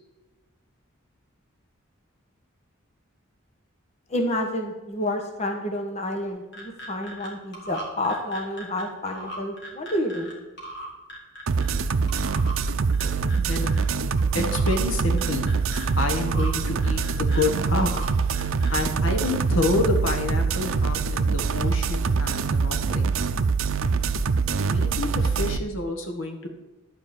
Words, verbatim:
Imagine you are stranded on an island. You find one pizza, half lemon, half pineapple. What do you do? Well, it's very simple. I am going to eat the good half. And I will throw the pineapple out in the ocean and the rock lake. Maybe the fish is also going to